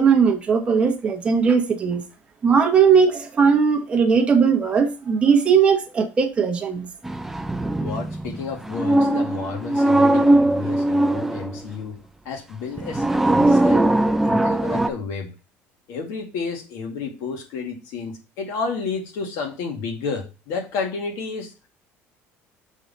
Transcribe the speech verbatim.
and Metropolis legendary cities. Marvel makes fun, relatable worlds. D C makes epic legends. What speaking of worlds, the Marvel Cinematic Universe or M C U has built a cinematic underwater web. Every page, every post-credit scenes, it all leads to something bigger. That continuity is